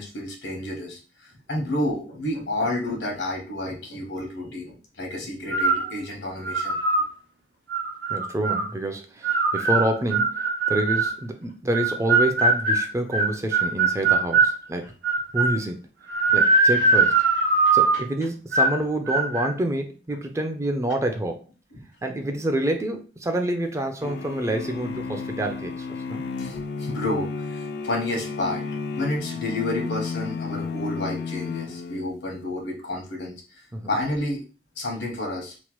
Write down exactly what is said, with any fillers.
feels dangerous. And bro, we all do that eye to eye keyhole routine, like a secret a- agent on a mission. Yeah, true, man. Because before opening, there is there is always that whisper conversation inside the house. Like, who is it? Like, check first. So if it is someone who don't want to meet, we pretend we are not at home. And if it is a relative, suddenly we transform from a lazy mood to hospitality express. No? Bro, funniest part. When it's delivery person, our whole vibe changes. We open door with confidence. Mhm. Finally, something for us.